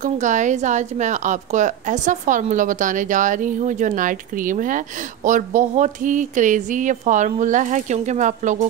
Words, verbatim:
कम guys, आज मैं आपको ऐसा फार्मूला बताने जा रही हूँ जो नाइट क्रीम है और बहुत ही क्रेज़ी ये फार्मूला है, क्योंकि मैं आप लोगों